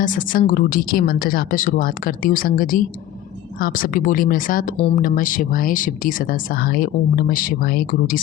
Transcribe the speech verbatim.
सत्संग गुरु जी के मंत्र जाप पे शुरुआत करती हूँ। संगत जी आप सभी बोलिए मेरे साथ, ओम नमः शिवाय, शिव जी सदा सहाय। ओम नमः शिवाय, गुरु जी